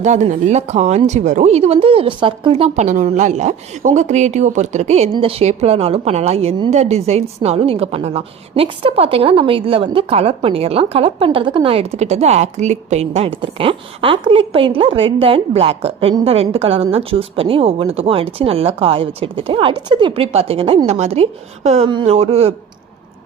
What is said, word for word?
அதான் அது நல்லா காஞ்சி வரும். இது வந்து சர்க்கிள் தான் பண்ணணும்லாம் இல்லை, உங்கள் க்ரியேட்டிவை பொறுத்திருக்கு. எந்த ஷேப்லனாலும் பண்ணலாம், எந்த டிசைன்ஸ்னாலும் நீங்கள் பண்ணலாம். நெக்ஸ்ட்டு பார்த்தீங்கன்னா நம்ம இதில் வந்து கலர் பண்ணிடலாம். கலர் பண்ணுறதுக்கு நான் எடுத்துக்கிட்டது ஆக்ரிலிக் பெயிண்ட் தான் எடுத்திருக்கேன். ஆக்ரிலிக் பெயிண்டில் ரெட் அண்ட் பிளாக் ரெண்டு ரெண்டு கலரும் தான் சூஸ் பண்ணி ஒவ்வொன்றுத்துக்கும் அடித்து நல்லா காய வச்சு எடுத்துகிட்டேன். அடித்தது எப்படி பார்த்தீங்கன்னா இந்த மாதிரி ஒரு